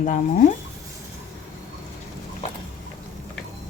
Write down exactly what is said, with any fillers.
దాము